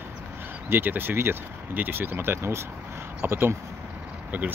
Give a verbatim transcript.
Дети это все видят, дети все это мотают на ус, а потом, как говорится,